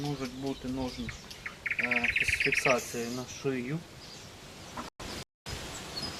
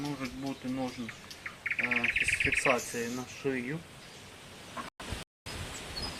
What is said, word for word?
Можуть бути ножни з фіксацією на шию.